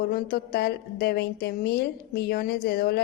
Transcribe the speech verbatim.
por un total de veinte mil millones de dólares